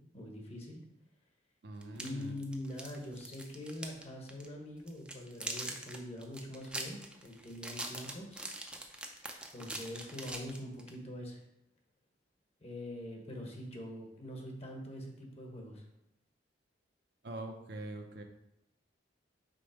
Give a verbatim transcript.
muy difícil. Mm. Y nada, yo sé que en la casa de un amigo, cuando, era, cuando yo era mucho más joven, él tenía un plato, entonces jugamos un poquito ese. Eh, pero sí, yo no soy tanto de ese tipo de juegos. Ah, ok, ok.